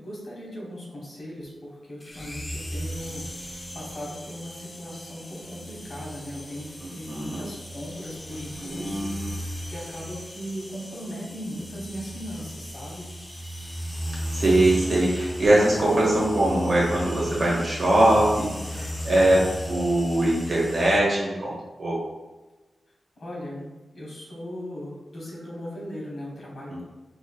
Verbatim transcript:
Gostaria de alguns conselhos, porque ultimamente eu tenho passado por uma situação um pouco complicada, né? Eu tenho feito muitas compras por impulso que acabam que comprometem muito as minhas finanças, sabe? Sei, sei. E essas compras são como? É quando você vai no shopping? É por internet? Me conta um pouco. Olha, eu sou do setor moveleiro, né? Eu trabalho com